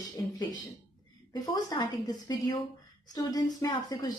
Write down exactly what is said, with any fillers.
inflation. Before starting this video, students, मैं आपसे कुछ